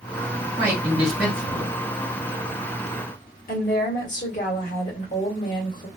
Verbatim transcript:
quite indispensable. And there met Sir Galahad an old man